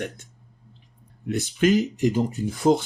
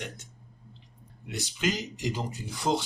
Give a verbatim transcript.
sept. L'esprit est donc une force